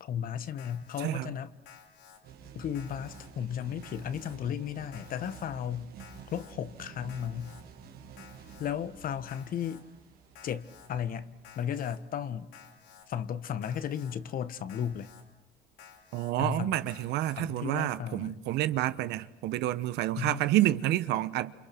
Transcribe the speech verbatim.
ของบาสใช่ไหมครับเขาใช่ครับจะนับคือบาสถ้าผมจำไม่ผิดอันนี้จำตัวเลขไม่ได้ แต่ถ้าฟาวล์ครบหกครั้งมั้งแล้วฟาวล์ครั้งที่เจ็ดอะไรเงี้ยมันก็จะต้องฝั่งตรงฝั่งนั้นก็จะได้ยิงจุดโทษสองลูกเลยอ๋ออ่าฝั่งหมายหมายถึงว่า ถ้าฝั่งสมมติว่าที่ได้ฟาผมวล์ผมเล่นบาสไปเนี่ย ผมไปโดนมือฝ่ายตรงอืข้ามครั้งมที่หนึ่งครั้งที่สองอัด